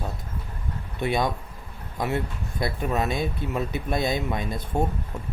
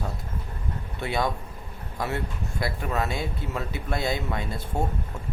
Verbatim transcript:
साथ। तो यहाँ हमें फैक्टर बनाने हैं कि मल्टीप्लाई आई माइनस फोर और